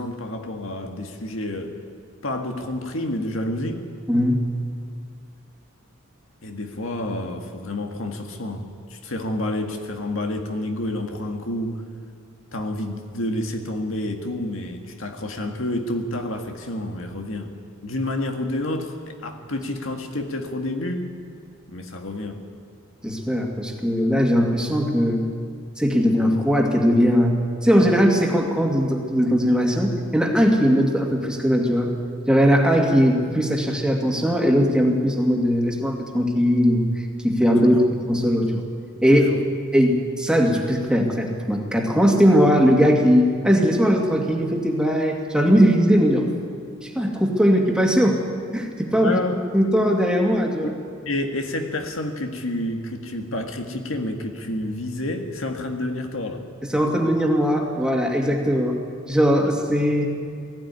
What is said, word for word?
par rapport à des sujets, pas de tromperie, mais de jalousie. Mmh. Et des fois, il euh, faut vraiment prendre sur soi. Tu te fais remballer, tu te fais remballer, ton ego il en prend un coup, tu as envie de laisser tomber et tout, mais tu t'accroches un peu et tôt ou tard l'affection elle revient. D'une manière ou d'une autre, à petite quantité peut-être au début, mais ça revient. J'espère, parce que là j'ai l'impression que c'est qu'elle devient froide, qu'elle devient... Tu sais, en général, c'est quand, quand vous êtes dans une relation, il y en a un qui aime un peu plus que l'autre, tu vois. Genre, il y en a un qui est plus à chercher l'attention et l'autre qui est un peu plus en mode laisse-moi un peu tranquille, qui fait un peu en solo, tu vois. Et, et ça, depuis très, très, pendant quatre ans, c'était moi, le gars qui, vas-y, laisse-moi un peu tranquille, fais tes bails. Genre, limite, je lui disais, mais genre, je sais pas, trouve-toi une occupation. T'es pas ouais. tout le temps derrière moi, tu vois. Et, et cette personne que tu, que tu, pas critiquais, mais que tu visais, c'est en train de devenir toi, là. C'est en train de devenir moi, voilà, exactement. Genre, c'est...